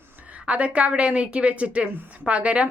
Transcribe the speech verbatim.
അതൊക്കെ അവിടെ നീക്കി വെച്ചിട്ട് പകരം